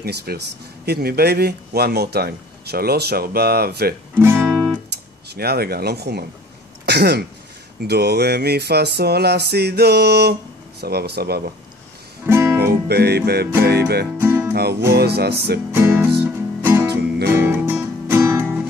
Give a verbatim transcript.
בריטני ספירס. Hit me baby, one more time. שלוש, ארבע, ו... שנייה רגע, אני לא מחומם. דו, רמי, פה, סול, לה, סי, דו. סבבה, סבבה. Oh baby, baby, how was I supposed to know?